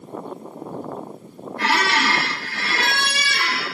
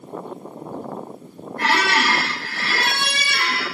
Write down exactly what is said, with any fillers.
(no speech)